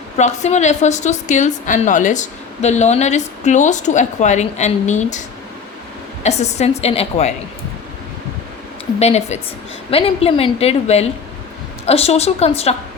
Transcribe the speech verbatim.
Proxima refers to skills and knowledge the learner is close to acquiring and needs assistance in acquiring. Benefits. When implemented well, a social construct